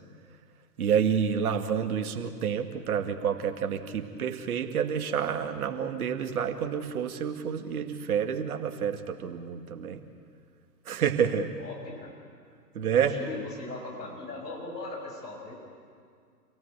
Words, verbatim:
E aí lavando isso no tempo para ver qual que é aquela equipe perfeita, ia deixar na mão deles lá, e quando eu fosse, eu fosse, ia de férias e dava férias para todo mundo também. Né?